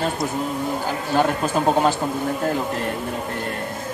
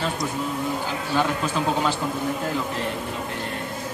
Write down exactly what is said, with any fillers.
Pues un, una respuesta un poco más contundente de lo que, de lo que